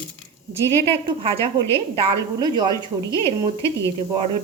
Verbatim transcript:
জিরেটা একটু ভাজা হলে ডালগুলো জল ছড়িয়ে এর মধ্যে দিয়ে দেবো।